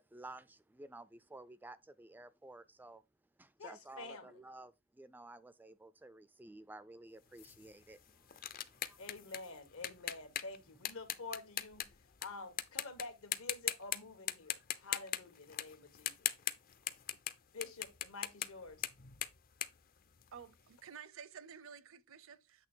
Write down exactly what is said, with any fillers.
lunch, you know, before we got to the airport. So just all family. of the love, you know, I was able to receive. I really appreciate it. Amen. Amen. Thank you. We look forward to you um, coming back to visit or moving here. Hallelujah in the name of Jesus. Bishop, the mic is yours. Oh, can I say something really quick, Bishop?